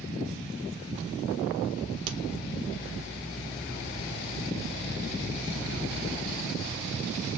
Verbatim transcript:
(no speech)